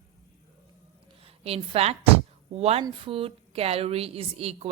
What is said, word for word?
In fact, one food calorie is equal